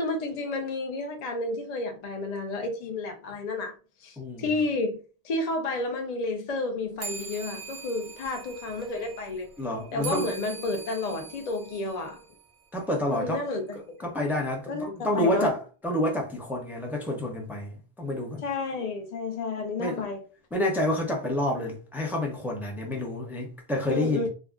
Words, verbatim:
มันจริงๆมันมีวิทยาการหนึ่งที่เคยอยากไปมานานแล้วไอ้ทีมแลบอะไรนั่นน่ะที่ที่เข้าไปแล้วมันมีเลเซอร์มีไฟเยอะๆก็คือถ้าทุกครั้งไม่เคยได้ไปเลยแต่ว่าเหมือนมันเปิดตลอดที่โตเกียวอ่ะถ้าเปิดตลอดก็ก็ไปได้นะต้องดูว่าจับต้องดูว่าจับกี่คนไงแล้วก็ชวนชวนกันไปต้องไปดูกันใช่ใช่ใช่อันนี้น่าไปไม่แน่ใจว่าเขาจับเป็นรอบเลยให้เข้าเป็นคนนะเนี่ยไม่รู้แต่เคยได้ยิน